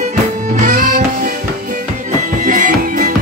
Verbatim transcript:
(no speech)